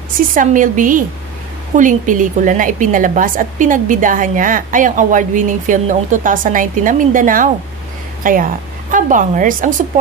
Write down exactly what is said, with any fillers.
si Sam Milby. Huling pelikula na ipinalabas at pinagbidahan niya ay ang award-winning film noong two thousand nineteen na Mindanao. Kaya, abangers ang support